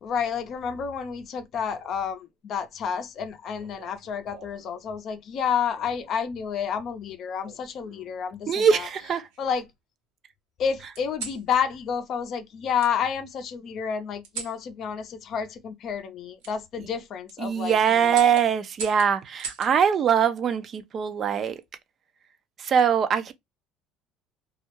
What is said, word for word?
Right, like remember when we took that um that test and and then after I got the results I was like, yeah, I I knew it. I'm a leader. I'm such a leader. I'm this and that. Yeah. But like if it would be bad ego if I was like, yeah, I am such a leader and like, you know, to be honest, it's hard to compare to me. That's the difference of like Yes, yeah. I love when people like so I